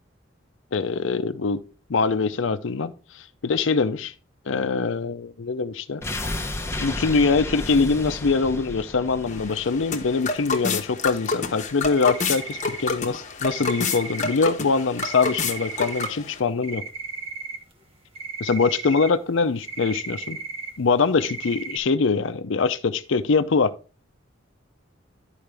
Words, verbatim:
Ee, bu mağlubiyetin ardından. Bir de şey demiş. Ee, ne demişler? Bütün dünyaya Türkiye Ligi'nin nasıl bir yer olduğunu gösterme anlamında başarılıyım. Beni bütün dünyada çok fazla insan takip ediyor ve artık herkes Türkiye'nin nasıl, nasıl bir lig olduğunu biliyor. Bu anlamda sağ dışında odaklandığım için pişmanlığım yok. Mesela bu açıklamalar hakkında ne, düş- ne düşünüyorsun? Bu adam da çünkü şey diyor yani bir açık açık diyor ki yapı var.